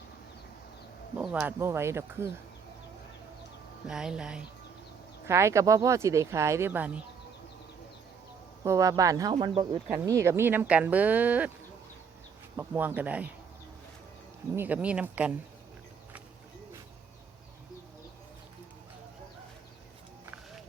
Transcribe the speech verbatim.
บ่หวาดบ่ไหวดอกคือหลายหลายขายกับพ่อพ่อสิได้ขายได้บ้านนี้เพราะว่าบ้านเฮามันบ่อึดขันมีกับมีน้ำกันเบิดบักม่วงก็ได้มีกับมีน้ำกัน